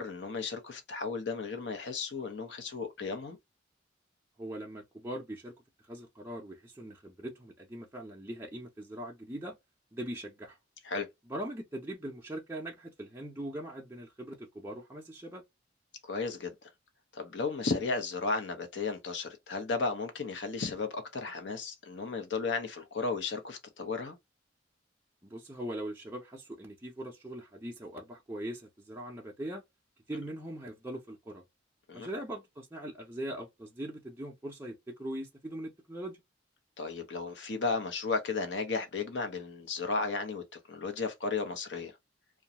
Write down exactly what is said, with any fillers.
إن هم يشاركوا في التحول ده من غير ما يحسّوا إنّهم خسروا قيمهم؟ هو لمّا الكبار بيشاركوا في اتخاذ القرار ويحسّوا إن خبرتهم القديمة فعلًا ليها قيمة في الزراعة الجديدة، ده بيشجعهم. حلو. برامج التدريب بالمشاركة نجحت في الهند وجمعت بين خبرة الكبار وحماس الشباب. كويس جدًا. طب لو مشاريع الزراعة النباتية انتشرت، هل ده بقى ممكن يخلّي الشباب أكتر حماس إن هم يفضلوا يعني في القرى ويشاركوا في تطويرها؟ بُص، هو لو الشباب حسّوا إن في فرص شغل حديثة وأرباح كويسة في الزراعة النباتية، كتير منهم هيفضلوا في القرى. اهم. مشاريع برضه تصنيع الأغذية أو التصدير بتديهم فرصة يبتكروا ويستفيدوا من التكنولوجيا. طيب لو في بقى مشروع كده ناجح بيجمع بين الزراعة يعني والتكنولوجيا في قرية مصرية،